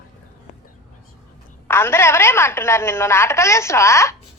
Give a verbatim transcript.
అందరు ఎవరేమంటున్నారు? నిన్ను నాటకాలు చేస్తున్నావా?